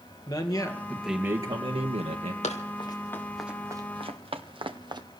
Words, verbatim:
None yet, but they may come any minute now.